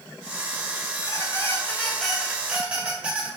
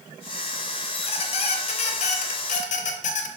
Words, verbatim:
(no speech)